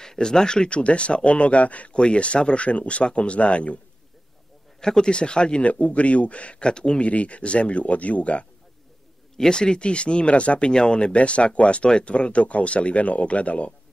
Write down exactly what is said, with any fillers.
Znaš li čudesa onoga koji je savršen u svakom znanju? Kako ti se haljine ugriju kad umiri zemlju od juga? Jesi li ti s njim razapinjao nebesa koja stoje tvrdo kao saliveno ogledalo?